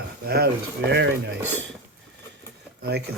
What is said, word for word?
That is very nice. I can